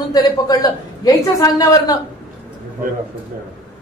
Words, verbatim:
त्याने पकडलं यायचं सांगण्यावरनं